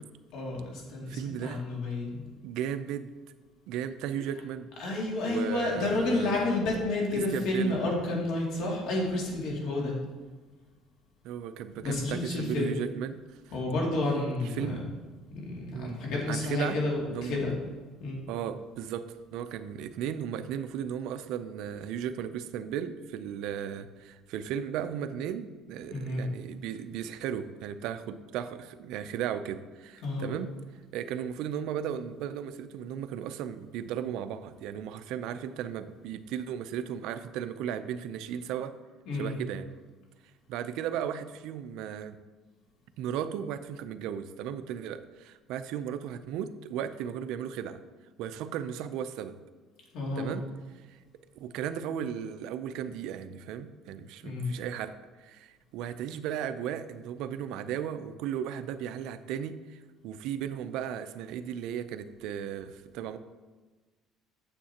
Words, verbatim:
اه استنى الفيلم اسمه ده عنه باين. جامد. جايب بتاع هيو جاكمان ايوه ايوه، ده الراجل اللي عامل باتمان كده في وكريستيان فيلم بيل. اركام نايت، صح؟ ايوه كريستيان بيل هو ده. هو كان كان بس بتاع شفتش كريستيان بيل وهيو الفيلم. جاكمان. هو برضو عن الفيلم عن حاجات عن مسرحية كده خدعة ان هم، وكده. مم. اه بالظبط، ان هو كان اتنين، هما اتنين المفروض ان هما اصلا آه، هيو جاكمان وكريستيان بيل في ال- في الفيلم بقى، هما اتنين آه، مم. يعني بي- بيسحروا، يعني بتاع خد بتاع خ- يعني خداع وكده. اه. تمام. آه، كانوا المفروض ان هم بداوا بداوا مسيرتهم ان هم كانوا اصلا بيتدربوا مع بعض، يعني هم حرفيا عارف انت لما بيبتدوا مسيرتهم، عارف انت لما يكونوا لاعبين في الناشئين سوا، شبه كده مم. يعني. بعد كده بقى واحد فيهم آه، مراته، واحد فيهم كان متجوز تمام والتاني لا، واحد فيهم مراته هتموت وقت ما كانوا بيعملوا خدعه، وهيفكر ان صاحبه هو السبب. اه. تمام. والكلام ده في اول اول كام دقيقه يعني، فاهم يعني، مش مفيش اي مم. حرق. وهتعيش بقى اجواء ان هما بينهم عداوه، وكل واحد بقى بيعلي على التاني. وفي بينهم بقى اسمها ايه دي اللي هي كانت آه، تبع